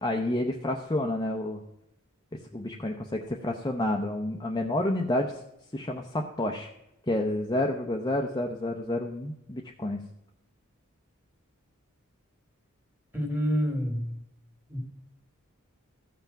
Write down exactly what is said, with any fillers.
Aí ele fraciona, né? O, esse, o Bitcoin consegue ser fracionado. A menor unidade se chama Satoshi, que é zero vírgula zero zero zero zero um Bitcoins. Hum,